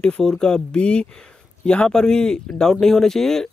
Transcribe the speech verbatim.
Four का B, यहाँ पर भी डाउट नहीं होना चाहिए।